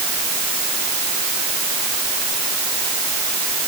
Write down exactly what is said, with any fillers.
(no speech)